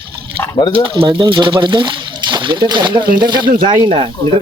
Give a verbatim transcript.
বাড়ি দেন বাড়ি দেন জোরে বাড়ি দেন। যেটা প্রিন্টার কাটুন যাই না।